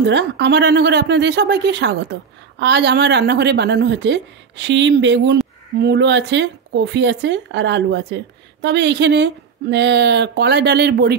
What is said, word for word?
বন্ধুরা আমার রান্নাঘরে আপনাদের সবাইকে স্বাগত। আজ আমার রান্নাঘরে বানানো হচ্ছে শিম, বেগুন, মূলো আছে, কফি আছে আর আলু আছে। তবে এইখানে কলাই ডালের বড়ি